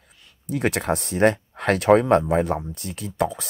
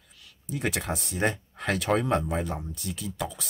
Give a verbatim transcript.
呢、這個直轄市呢係蔡英文為林智堅度